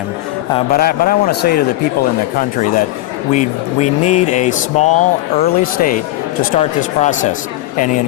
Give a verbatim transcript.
Uh, but I, but I want to say to the people in the country that we we need a small, early state to start this process. And in